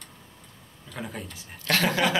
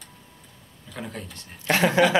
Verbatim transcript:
なかなかいいですね。